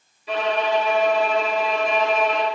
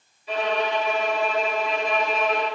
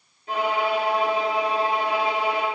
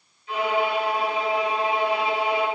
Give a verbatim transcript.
(no speech)